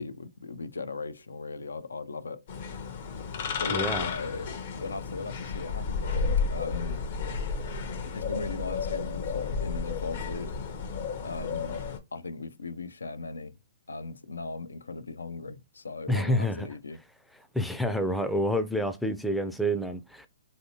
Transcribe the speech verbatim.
it would, it would be generational, really. I'd, I'd love it. Yeah. When I thought I could see it happen, um, it's really nice getting involved with. Um, I think we we share many, and now I'm incredibly hungry. So, nice to meet you. Yeah, right. Well, hopefully I'll speak to you again soon then.